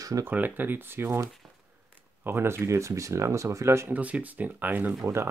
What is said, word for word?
Schöne Collector-Edition. Auch wenn das Video jetzt ein bisschen lang ist, aber vielleicht interessiert es den einen oder anderen.